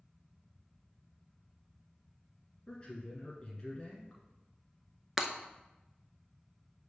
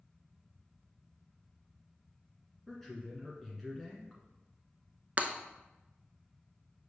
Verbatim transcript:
Retrieving her injured ankle.